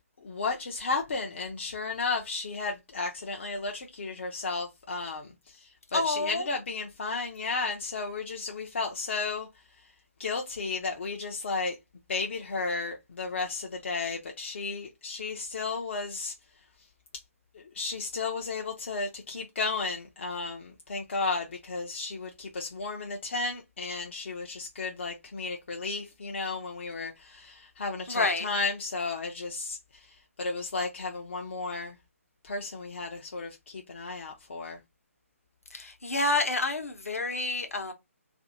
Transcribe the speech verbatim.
what just happened? And sure enough, she had accidentally electrocuted herself. Um, but Aww. She ended up being fine, yeah. And so we're just, we felt so guilty that we just like babied her the rest of the day. But she, she still was, she still was able to, to keep going. Um, thank God, because she would keep us warm in the tent, and she was just good, like, comedic relief, you know, when we were having a tough right. time. So I just, but it was like having one more person we had to sort of keep an eye out for. Yeah, and I'm very uh,